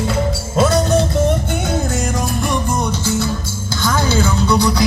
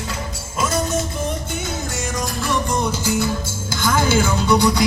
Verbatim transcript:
রঙ্গবতী রে রঙ্গবতী হায় রঙ্গবতী।